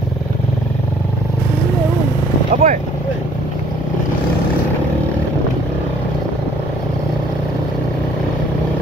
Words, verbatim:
Apa?